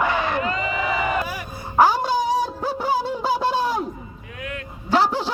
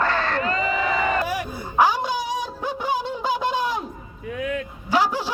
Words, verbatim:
আমরা